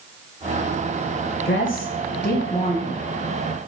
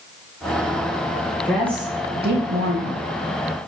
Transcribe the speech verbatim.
Dress, Deep One.